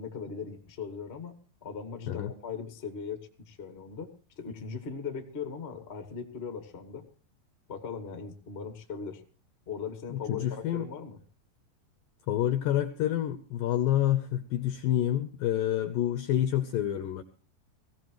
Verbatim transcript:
ne kadar ileri gitmiş olabilir ama adamlar Hı cidden hı. ayrı bir seviyeye çıkmış yani onda. İşte üçüncü filmi de bekliyorum ama erteleyip duruyorlar şu anda. Bakalım ya, umarım çıkabilir. Orada bir senin favori Üçüncü karakterin var film mı? favori karakterim valla bir düşüneyim. Ee, bu şeyi çok seviyorum ben.